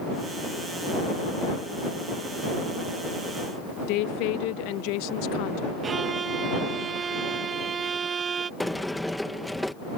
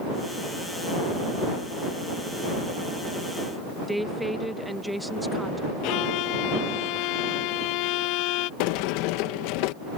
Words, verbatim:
Day faded and Jason's contact.